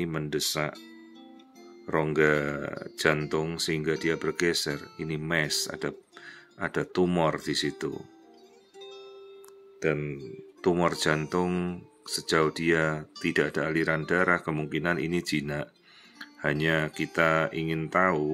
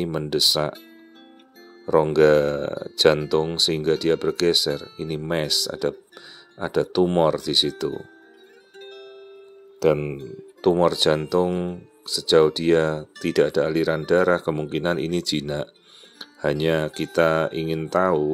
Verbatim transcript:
mendesak rongga jantung sehingga dia bergeser. Ini mass, ada ada tumor di situ. Dan tumor jantung sejauh dia tidak ada aliran darah, kemungkinan ini jinak. Hanya kita ingin tahu